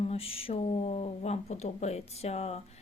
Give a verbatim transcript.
що вам подобається